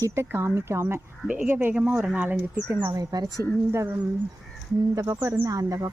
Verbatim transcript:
கிட்ட காமிக்காமல் வேக வேகமாக ஒரு நாலஞ்சு பீக்கங்காவை பறித்து இந்த இந்த பக்கம் இருந்து அந்த பக்கம்